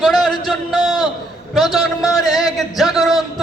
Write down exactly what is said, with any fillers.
করার জন্য প্রজন্মের এক জাগরণ